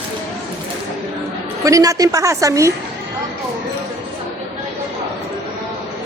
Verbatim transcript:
Kunin natin pa, ha, Sami?